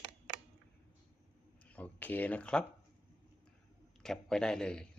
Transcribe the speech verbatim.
โอเคนะครับแคปไว้ได้เลย